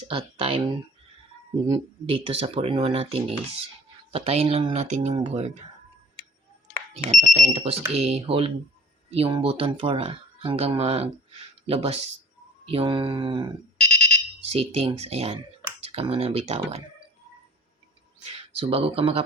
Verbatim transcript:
uh, time dito sa four in one natin is patayin lang natin yung board. Ayan, patayin. Tapos i-hold yung button four ha, hanggang maglabas yung settings. Ayan. Tsaka muna bitawan. So bago ka maka